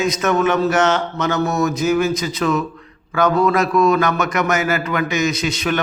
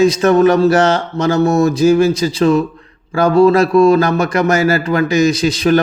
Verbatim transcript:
క్రైస్తవులంగా మనము జీవించుచు ప్రభువునకు నమ్మకమైనటువంటి శిష్యుల